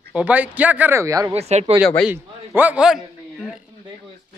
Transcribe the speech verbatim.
ओ भाई क्या कर रहे हो यार, वो सेट पे हो जाओ भाई। वो वो